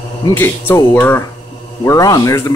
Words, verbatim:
Okay, so we're we're on. There's the